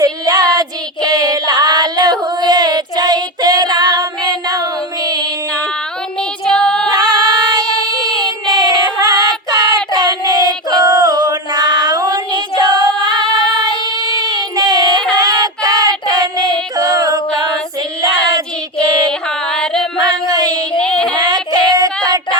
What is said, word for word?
कौशल्या जी के लाल हुए चैत राम नवमी नाउन जो आई नेहा काटन को नाउन जो आई नेहा काटन को कौशल्या जी के हार मंगई नेहा के कटा